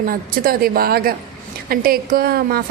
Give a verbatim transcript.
నచ్చుతుంది బాగా. అంటే ఎక్కువ మా